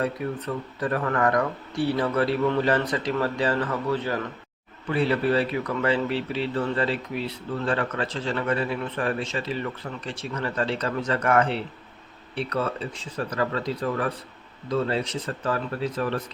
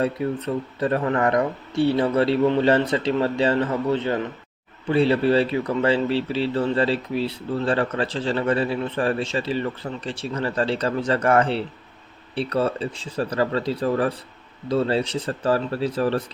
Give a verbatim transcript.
क्यूचं उत्तर होणार तीन. गरीब मुलांसाठी मध्यान्ह भोजन. पुढील पी वाय क्यू कंबाईन बी प्री दोन हजार एकवीस दोन हजार अकराच्या जनगणनेनुसार देशातील लोकसंख्येची घनता रिकामी जागा आहे. एक एकशे सतरा प्रति चौरस, दोन एकशे सत्तावन्न प्रति चौरस